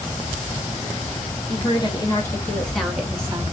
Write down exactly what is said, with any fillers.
He heard an inarticulate sound at his side.